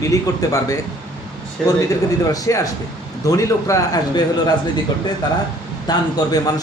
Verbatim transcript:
বিলি করতে পারবে, কর্মীদেরকে দিতে পারবে, সে আসবে। ধনী লোকরা আসবে হলো রাজনীতি করতে, তারা দান করবে, মানুষ